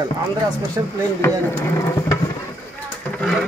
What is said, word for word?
Andhra special plane biryani.